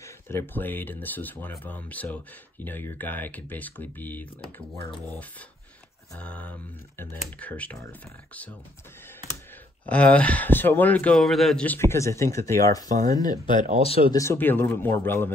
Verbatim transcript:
that I played, and this was one of them. So, you know, your guy could basically be like a werewolf, um, and then cursed artifacts. So, uh, so I wanted to go over that just because I think that they are fun, but also this will be a little bit more relevant